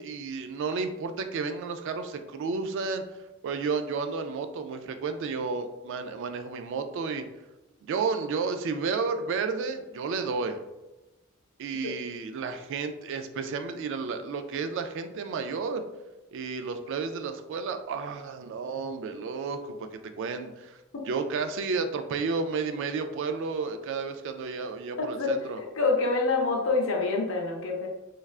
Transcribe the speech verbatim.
y no le importa que vengan los carros, se cruzan. Bueno, yo, yo ando en moto muy frecuente, yo man, manejo mi moto y yo, yo si veo verde, yo le doy. Y la gente, especialmente y la, lo que es la gente mayor y los plebes de la escuela, ah, no, hombre, loco, para que te cuenten. Yo casi atropello medio, medio pueblo cada vez que ando yo, yo por el centro. Como que ven la moto y se avientan, ¿no? ¿Qué?